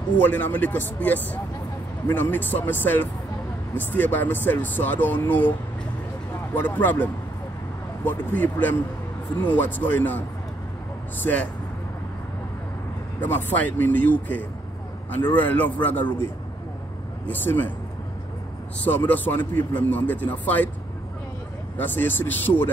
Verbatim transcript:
all in my little space. I don't mix up myself. I stay by myself, so I don't know what the problem. But the people them, if you know what's going on, say they might fight me in the U K. And they really love Ragga Ruby. You see me? So I just want the people them know I'm getting a fight. That's how you see the show.